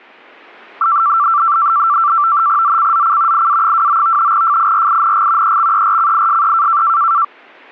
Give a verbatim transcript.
(no speech)